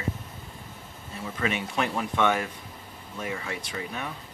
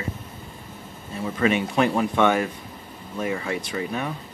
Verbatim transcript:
and we're printing zero point one five layer heights right now.